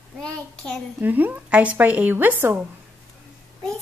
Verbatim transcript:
Then I can... Mm-hmm. I spray a whistle.